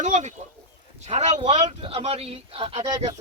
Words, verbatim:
আমি করবো। সারা ওয়ার্ল্ড আমার আগায় গেছে।